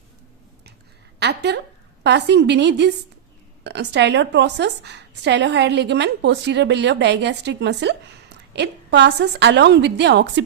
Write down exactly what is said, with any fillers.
After passing beneath this uh, styloid process, stylohyoid ligament, posterior belly of digastric muscle, it passes along with the occiput